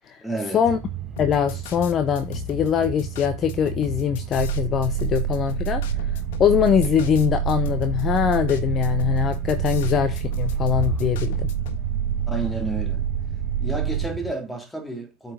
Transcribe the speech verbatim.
Evet. Son mesela sonradan işte yıllar geçti ya tekrar izleyeyim işte herkes bahsediyor falan filan. O zaman izlediğimde anladım. Ha dedim yani hani hakikaten güzel film falan diyebildim. Aynen öyle. Ya geçen bir de başka bir konu